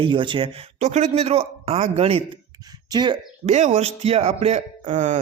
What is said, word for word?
ગયો છે। તો ખેડૂત મિત્રો આ ગણિત જે બે વર્ષથી આપણે